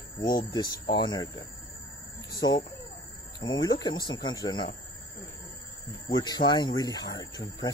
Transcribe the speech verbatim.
will dishonor them. So when we look at Muslim countries now, we're trying really hard to impress